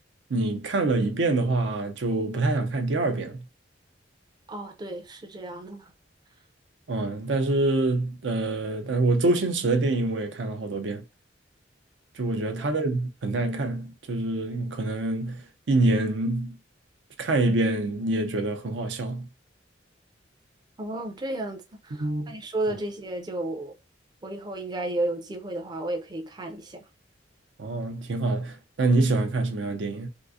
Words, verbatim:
你看了一遍的话，就不太想看第二遍了。哦，对，是这样的。嗯，但是呃，但是我周星驰的电影我也看了好多遍，就我觉得他的很耐看，就是可能一年看一遍你也觉得很好笑。哦，这样子。那你说的这些就，我以后应该也有机会的话，我也可以看一下。哦，挺好的。那你喜欢看什么样的电影？